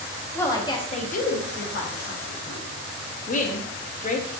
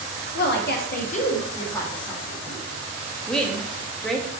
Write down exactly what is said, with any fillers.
Well, I guess they do, replied the pumpkin. Weird. Rick,